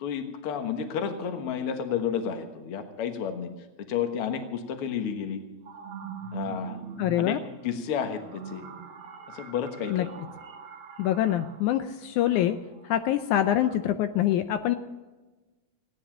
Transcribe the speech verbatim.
तो इतका म्हणजे खरोखर मैलाचा दगडच आहे तो. यात काहीच वाद नाही. त्याच्यावरती अनेक पुस्तकं लिहिली गेली. अ, अरे वाह! अनेक किस्से आहेत त्याचे. असं बरंच काही-काही. नक्कीच. बघा ना, मग शोले हा काही साधारण चित्रपट नाहीये. आपण